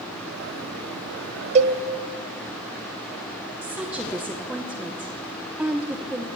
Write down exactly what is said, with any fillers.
Such a disappointment, and with the